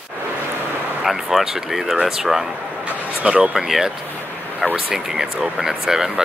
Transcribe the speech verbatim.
Unfortunately, the restaurant is not open yet. I was thinking it's open at seven, but